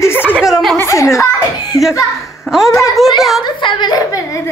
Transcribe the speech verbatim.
Pis yaramaz seni. Ya, ama beni buradan. Sen beni